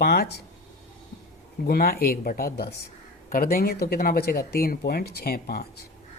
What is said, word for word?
पाँच गुना एक बटा दस कर देंगे तो कितना बचेगा, तीन पॉइंट छः पाँच।